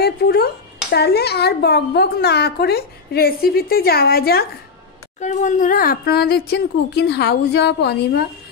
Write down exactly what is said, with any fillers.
পুরো তাহলে আর বক বক না করে রেসিপিতে যাওয়া যাক। নমস্কার বন্ধুরা, আপনারা দেখছেন কুকিং হাউস অফ অনিমা।